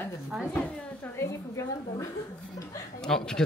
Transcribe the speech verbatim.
아니 아니요, 전 애기 구경한다고. 어,